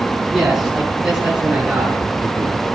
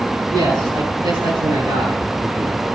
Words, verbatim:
Yeah, that's something I got.